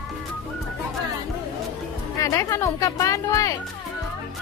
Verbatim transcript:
อ่ะได้ขนมกลับบ้านด้วย